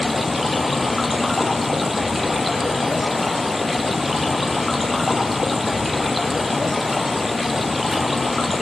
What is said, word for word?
(no speech)